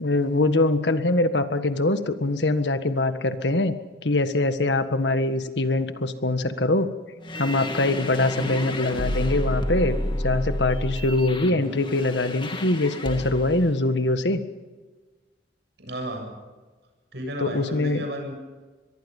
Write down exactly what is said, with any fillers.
वो जो अंकल है मेरे पापा के दोस्त, उनसे हम जाके बात करते हैं कि ऐसे ऐसे आप हमारे इस इवेंट को स्पॉन्सर करो। हम आपका एक बड़ा सा बैनर लगा देंगे वहाँ पे, जहाँ से पार्टी शुरू होगी, एंट्री पे लगा देंगे कि ये स्पॉन्सर हुआ है जूडियो से। हाँ ठीक है ना तो भाई, कर उसमें देंगे अपन।